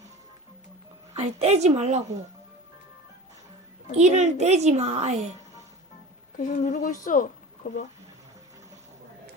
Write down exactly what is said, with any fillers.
아니 떼지 말라고. 이를 떼지 마 아예. 계속 누르고 있어. 봐봐.